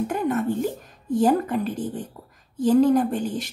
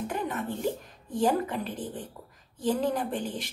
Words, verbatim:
ಅಂದರೆ ನಾವಿಲ್ಲಿ ಎನ್ ಕಂಡುಹಿಡಿಯಬೇಕು. ಎನ್ನಿನ ಬೆಲೆ ಎಷ್ಟು?